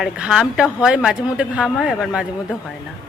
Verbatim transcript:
আর ঘামটা হয়, মাঝে মধ্যে ঘাম হয়, আবার মাঝে মধ্যে হয় না।